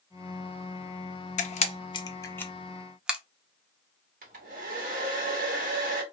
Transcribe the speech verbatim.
(no speech)